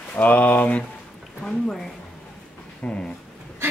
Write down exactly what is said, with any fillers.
Um. One word. Hmm.